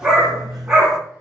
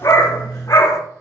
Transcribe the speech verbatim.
(no speech)